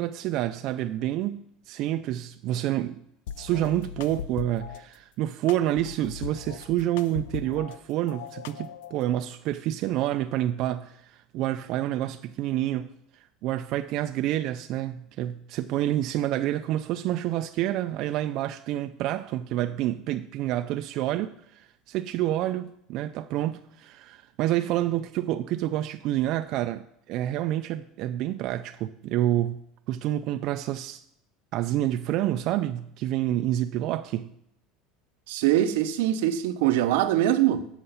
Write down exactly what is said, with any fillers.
praticidade, sabe? É bem simples, você suja muito pouco. É... No forno ali, se, se você suja o interior do forno, você tem que... Pô, é uma superfície enorme para limpar. O air fry é um negócio pequenininho. O air fry tem as grelhas, né? Que é, você põe ele em cima da grelha como se fosse uma churrasqueira. Aí lá embaixo tem um prato que vai pingar todo esse óleo. Você tira o óleo, né? Tá pronto. Mas aí falando do que eu, o que eu gosto de cozinhar, cara, é, realmente é, é bem prático. Eu costumo comprar essas asinhas de frango, sabe? Que vem em ziplock. Sei, sei sim, sei sim. Congelada mesmo?